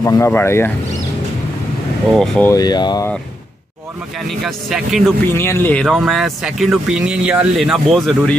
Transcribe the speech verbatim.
पंगा पड़ गया। ओहो यार, और मैकेनिक का सेकंड ओपिनियन ले रहा हूँ मैं। सेकंड ओपिनियन यार लेना बहुत ज़रूरी है।